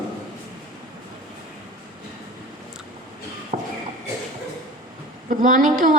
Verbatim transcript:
Good morning to